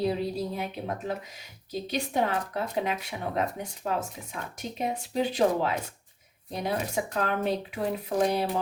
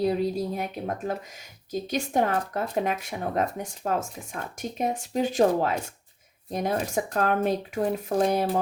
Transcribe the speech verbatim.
ये रीडिंग है कि मतलब कि किस तरह आपका कनेक्शन होगा अपने स्पाउस के साथ, ठीक है, spiritual wise, you know it's a कार्मिक ट्विन फ्लेम